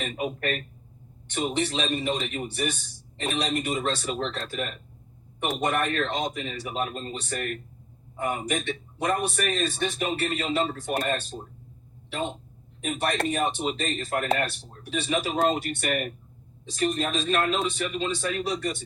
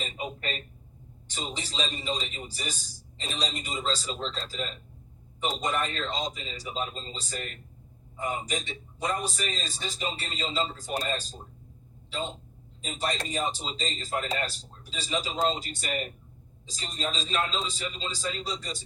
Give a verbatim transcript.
and okay to at least let me know that you exist and then let me do the rest of the work after that. So what I hear often is a lot of women would say, um, they, they, what I would say is just don't give me your number before I ask for it. Don't invite me out to a date if I didn't ask for it. But there's nothing wrong with you saying, excuse me, I just, you know, I noticed you. I just want to say you look good today.